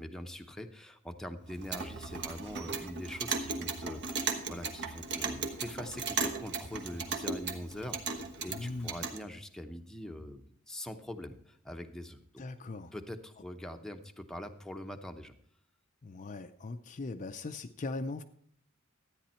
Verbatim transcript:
mais bien le sucré. En termes d'énergie, c'est vraiment, heu, une des choses qui vont te voilà, qui vont te t'effacer complètement le creux de dix heures trente, onze heures et tu pourras Mmh. tenir jusqu'à midi, heu, sans problème avec des œufs. Donc D'accord. peut-être regarder un petit peu par là pour le matin déjà. Ouais, OK, bah, ça, c'est carrément